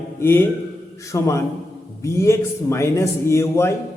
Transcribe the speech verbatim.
এ সমান B x minus A Y